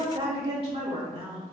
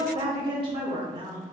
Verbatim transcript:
back again to my work now.